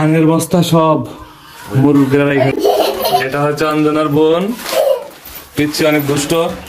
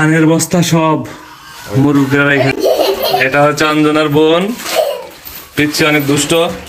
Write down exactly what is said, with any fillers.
ধানের বস্তা সব মুরুব্বিরা রেখে। এটা হচ্ছে অঞ্জনার বোন, পিচ্ছি অনেক দুষ্ট।